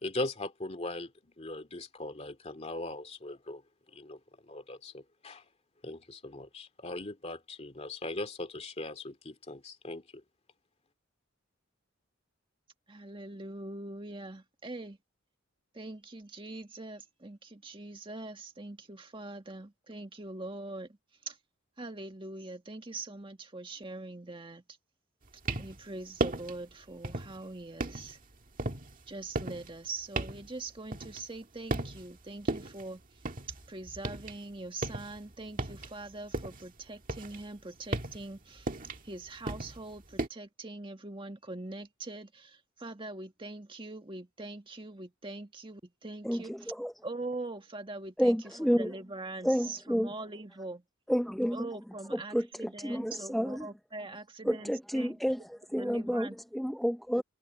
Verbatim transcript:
It just happened while we were this call, like an hour or so ago, you know, and all that. So thank you so much. I'll get back to you now. So I just thought to share as we give thanks. Thank you. Hallelujah. Hey, thank you, Jesus. Thank you, Jesus. Thank you, Father. Thank you, Lord. Hallelujah. Thank you so much for sharing that. We praise the Lord for how He has just led us. So we're just going to say thank you. Thank you for preserving your son. Thank you, Father, for protecting him, protecting his household, protecting everyone connected. Father, we thank you. We thank you. We thank you. We thank Thank you. you, Lord. Oh, Father, we thank, thank you for you. deliverance Thank from you. all evil. Thank you, Oh, Lord, from for protecting your accidents, oh son, warfare accidents. protecting everything about Deliverance. him, oh God.